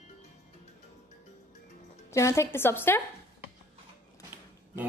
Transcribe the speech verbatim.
Do you want to take this upstairs?